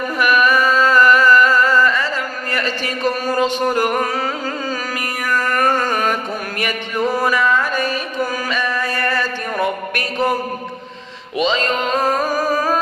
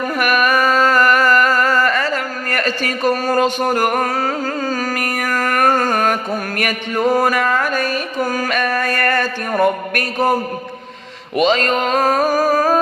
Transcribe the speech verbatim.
ألم يأتكم رسل منكم يتلون عليكم آيات ربكم وينذرون